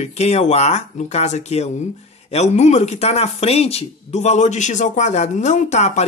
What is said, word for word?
quem é o A, no caso aqui é um, é o número que está na frente do valor de x ao quadrado. Não está aparecendo